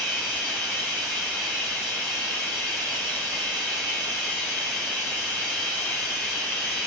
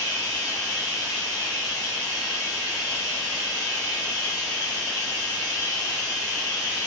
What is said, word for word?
(no speech)